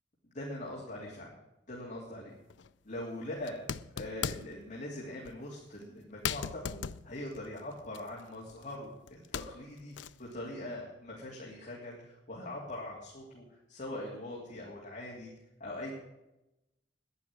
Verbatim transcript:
ده اللي انا قصدي عليه فعلا، ده اللي انا قصدي عليه. لو لقى آه، ملاذ الامن وسط المجموعه بتاعته هيقدر يعبر عن مظهره التقليدي بطريقه ما فيهاش اي خجل، وهيعبر عن صوته سواء الواطي او العالي او اي